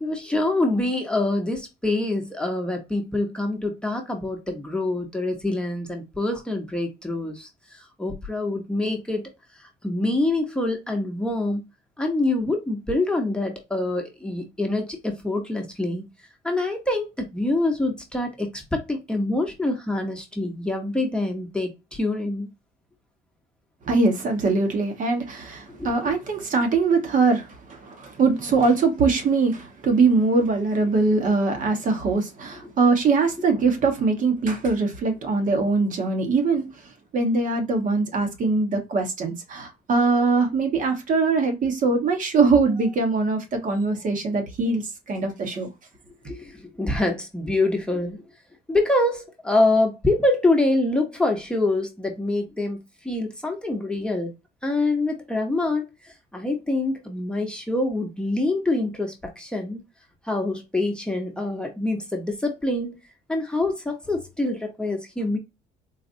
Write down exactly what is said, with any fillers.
Your show would be uh, this space uh, where people come to talk about the growth, the resilience, and personal breakthroughs. Oprah would make it meaningful and warm, and you would build on that uh, e- energy effortlessly. And I think the viewers would start expecting emotional honesty every time they tune in. Ah, yes, absolutely. And uh, I think starting with her would so also push me to be more vulnerable uh, as a host. Uh, she has the gift of making people reflect on their own journey, even when they are the ones asking the questions. Uh, maybe after her episode, my show would become one of the conversation that heals kind of the show. That's beautiful. Because uh, people today look for shows that make them feel something real. And with Rahman, I think my show would lean to introspection, how patient uh, needs the discipline, and how success still requires humi-